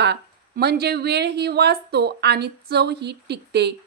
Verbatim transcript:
म्हणजे वेळ ही वाचतो आणि चव ही टिकते.